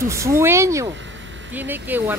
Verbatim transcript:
Tu sueño tiene que guardar.